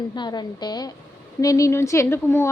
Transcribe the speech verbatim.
అంటున్నారంటే నేను నీ నుంచి ఎందుకు మూవ్